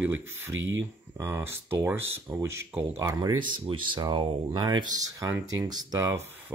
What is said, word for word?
like free uh, stores which called armories, which sell knives, hunting stuff,